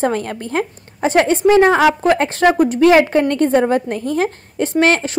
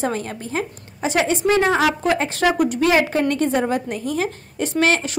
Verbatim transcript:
सवैयाँ भी हैं। अच्छा, इसमें ना आपको एक्स्ट्रा कुछ भी ऐड करने की ज़रूरत नहीं है। इसमें